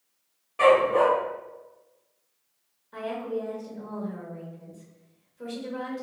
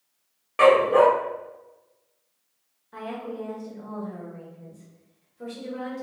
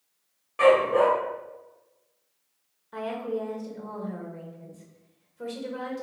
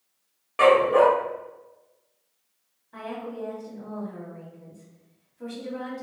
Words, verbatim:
I acquiesced in all her arrangements, for she derived